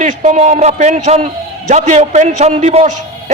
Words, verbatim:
তেত্রিশতম আমরা পেনশন জাতীয় পেনশন দিবস